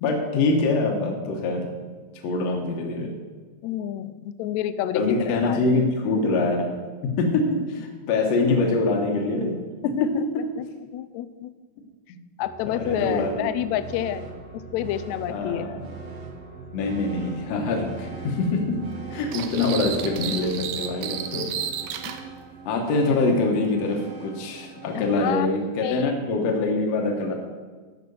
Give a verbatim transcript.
But ठीक है, अब अब तो खैर छोड़ रहा हूँ धीरे धीरे। हम्म, तुम भी रिकवरी की अभी तरफ कहना आ चाहिए कि छूट रहा है। पैसे ही नहीं बचे उड़ाने के लिए। रहे। अब तो बस अ, पहले तो उड़ाते घर ही थे। बचे हैं, उसको ही बेचना बाकी है। हाँ। नहीं नहीं नहीं यार। इतना बड़ा स्टेप नहीं ले सकते भाई अब तो। आते हैं थोड़ा रिकवरी की तरफ, कुछ अकल आ हाँ जाएगी, कहते हैं ना नहीं, ठोकर लगने के बाद अकल